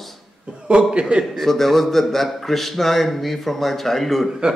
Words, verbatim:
Okay. So there was the, that Krishna in me from my childhood.